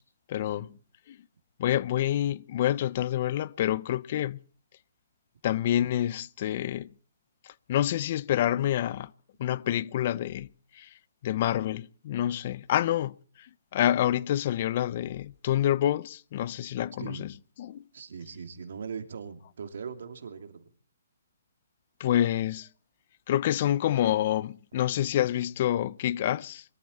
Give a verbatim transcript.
pero voy a, voy, voy a tratar de verla, pero creo que también este, no sé si esperarme a una película de, de Marvel, no sé. Ah, no, a- ahorita salió la de Thunderbolts, no sé si la Sí, conoces. sí, sí, sí, no me la he visto aún. ¿Te gustaría contarme sobre qué trata? Pues creo que son como, no sé si has visto Kick-Ass.